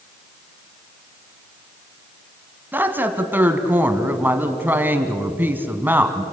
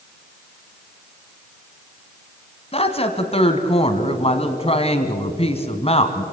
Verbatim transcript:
That's at the third corner of my little triangular piece of mountain.